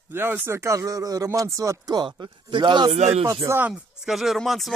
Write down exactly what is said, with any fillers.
Я ось кажу, Роман Сватко. Ти класний пацан. Скажи, Роман Сватко.